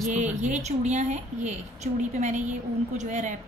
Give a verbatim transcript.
ये ये चूड़ियाँ हैं, ये चूड़ी पे मैंने ये ऊन को जो है रैप